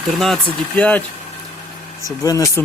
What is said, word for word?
чотирнадцять і п'ять, щоб ви не сумнівалися.